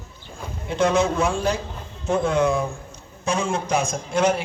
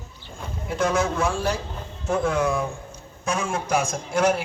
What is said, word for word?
এটা হলো ওয়ান লাখ পাবন মুক্তা আছেন। এবার